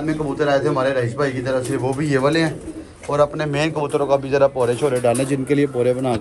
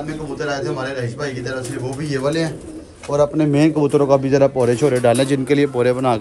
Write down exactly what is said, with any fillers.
में कबूतर आए थे हमारे रईस भाई की तरफ से, वो भी ये वाले हैं। और अपने मेन कबूतरों का भी ज़रा पोरे छोरे डालें, जिनके लिए पोरे बना